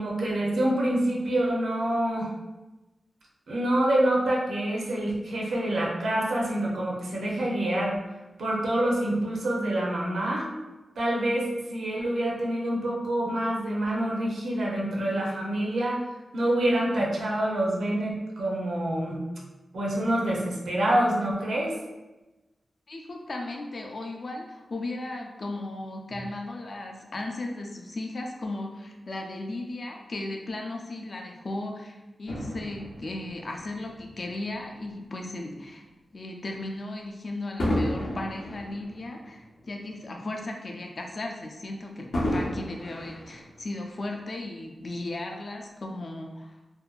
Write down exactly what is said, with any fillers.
como que desde un principio no, no denota que es el jefe de la casa, sino como que se deja guiar por todos los impulsos de la mamá. Tal vez si él hubiera tenido un poco más de mano rígida dentro de la familia, no hubieran tachado a los Bennet como pues unos desesperados, ¿no crees? Sí, justamente, o igual hubiera como calmado las ansias de sus hijas, como la de Lidia, que de plano sí la dejó irse, eh, a hacer lo que quería y pues el- eh, terminó eligiendo a la peor pareja, Lidia, ya que a fuerza quería casarse. Siento que el papá aquí debió haber sido fuerte y guiarlas como